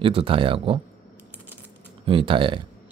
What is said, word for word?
이것도 다이아고, 여기 다이아예요.